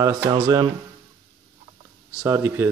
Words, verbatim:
ئاراستیان زێن ساردی پێ